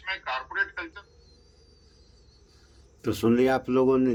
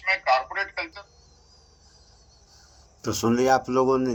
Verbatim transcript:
में corporate culture. तो सुन लिया आप लोगों ने।